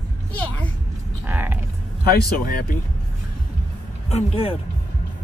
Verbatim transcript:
Yeah. All right. Hi, so happy. I'm dead.